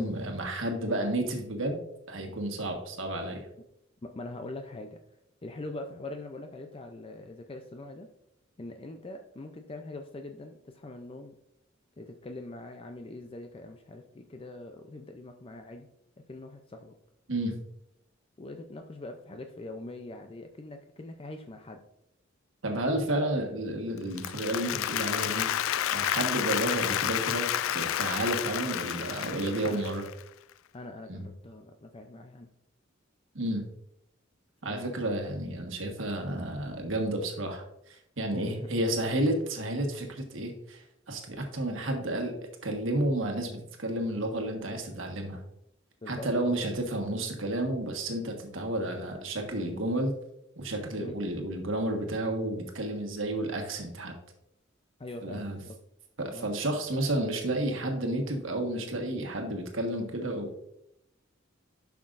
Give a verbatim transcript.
مع حد بقى نيتف بجد هيكون صعب صعب عليا. ما ما انا هقول لك حاجه. الحلو بقى في الحوار اللي انا بقول لك عليه بتاع الذكاء الاصطناعي ده، ان انت ممكن تعمل حاجه بسيطه جدا. تصحى من النوم، تتكلم معاه عامل ايه، ازيك، انا مش عارف ايه كده، وتبدا يومك معاه عادي لكنه واحد صاحبك. امم. وتتناقش بقى في حاجات في يوميه عاديه، كأنك كأنك عايش مع حد. طب هل فعلا ال- ال- ال- الطريقة اللي انت بتقول عليها دي حد جربها قبل كده فعالة فعلا ولا ولا دي أول مرة؟ انا انا مم. جربتها، نفعت معايا انا. مم. على فكرة يعني أنا شايفها جامدة بصراحة. يعني إيه هي سهلت سهلت فكرة إيه؟ أصل أكتر من حد قال اتكلموا مع ناس بتتكلم اللغة اللي أنت عايز تتعلمها. حتى بالظبط. لو مش هتفهم نص كلامه بس أنت تتعود على شكل الجمل وشكل وال- والجرامر بتاعه بيتكلم إزاي والأكسنت حتى. ايوه ف- فعلا بالظبط. ف- اه. فالشخص مثلا مش لاقي حد نيتف أو مش لاقي حد بيتكلم كده